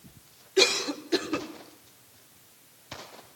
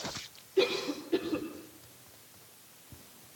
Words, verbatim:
(no speech)